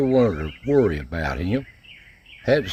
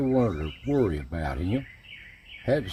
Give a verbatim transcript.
I wanted to worry about him. Had to